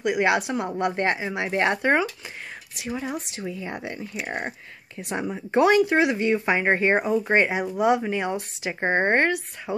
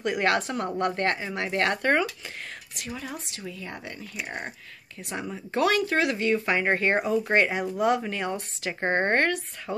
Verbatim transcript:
completely awesome. I'll love that in my bathroom. Let's see, what else do we have in here? Okay, so I'm going through the viewfinder here. Oh, great. I love nail stickers. How